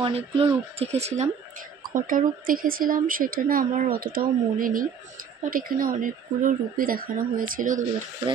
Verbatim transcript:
অনেকগুলো রূপ দেখেছিলাম, কটা রূপ দেখেছিলাম সেটা না আমার অতটাও মনে নেই, বাট এখানে অনেকগুলো রূপই দেখানো হয়েছিল দুর্গা ঠাকুরের।